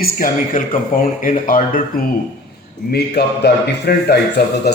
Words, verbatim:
this chemical compound in order to make up the different types of the